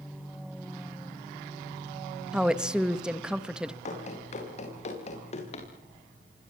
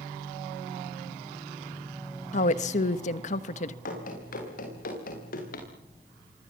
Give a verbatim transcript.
How it soothed and comforted.